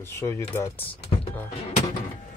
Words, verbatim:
I'll show you that. Uh,